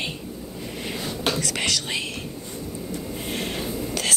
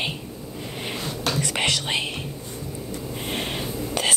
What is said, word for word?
especially this